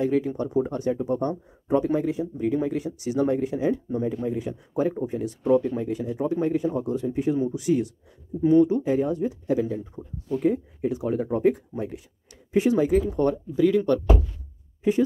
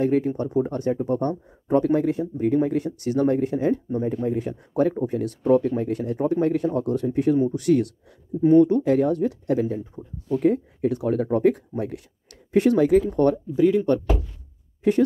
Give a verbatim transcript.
migrating for food are said to perform tropic migration, breeding migration, seasonal migration, and nomadic migration. Correct option is tropic migration. As tropic migration occurs when fishes move to seas, move to areas with abundant food. Okay, it is called the tropic migration. Fishes migrating for breeding purpose. Fishes